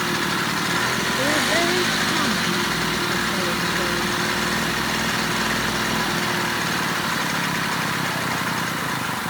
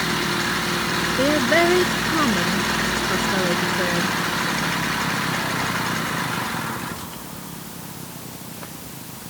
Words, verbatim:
They are very common, as far as it goes.